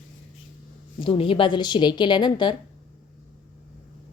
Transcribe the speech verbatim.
दोन्ही बाजूला शिलाई केल्यानंतर